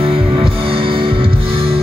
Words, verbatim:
(no speech)